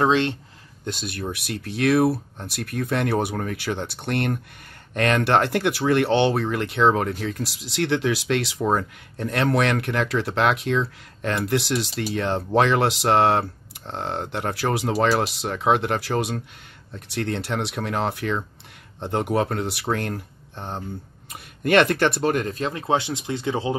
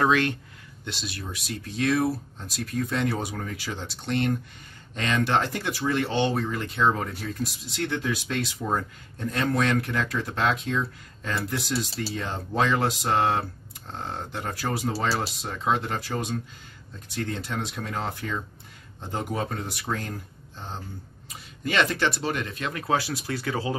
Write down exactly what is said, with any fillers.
battery. This is your C P U. On C P U fan, you always want to make sure that's clean. And uh, I think that's really all we really care about in here. You can see that there's space for an, an M WAN connector at the back here, and this is the uh, wireless uh, uh, that I've chosen, the wireless uh, card that I've chosen. I can see the antennas coming off here. Uh, they'll go up into the screen. Um, and yeah, I think that's about it. If you have any questions, please get a hold of me.